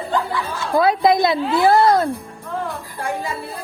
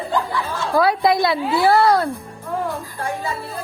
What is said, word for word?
Hoy, Thailand yun! Oh, Thailand yun!